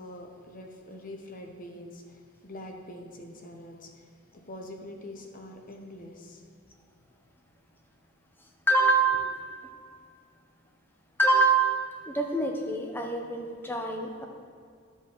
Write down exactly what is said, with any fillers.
uh, ref- refried beans, black beans in salads. The possibilities are endless. Definitely, I have been trying